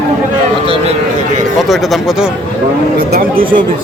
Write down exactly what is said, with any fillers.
কত এটা দাম? কত দাম? দুশো বিশ।